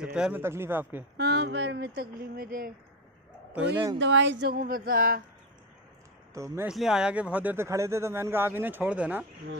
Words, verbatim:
तो पैर में तकलीफ है आपके? हाँ पैर में तकलीफ मेरे, तो इन्हें दवाई जो बता। तो मैं इसलिए आया कि बहुत देर तक खड़े थे तो मैंने कहा आप इन्हें छोड़ देना।